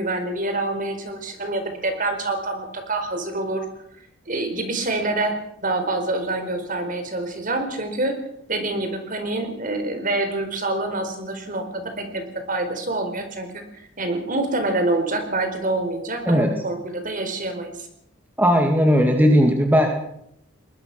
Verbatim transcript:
güvenli bir yer almaya çalışırım ya da bir deprem çantam mutlaka hazır olur gibi şeylere daha fazla özen göstermeye çalışacağım. Çünkü dediğim gibi paniğin ve duygusallığın aslında şu noktada pek de bize faydası olmuyor. Çünkü yani muhtemelen olacak, belki de olmayacak. Evet. Ama bu korkuyla da yaşayamayız. Aynen öyle. Dediğin gibi ben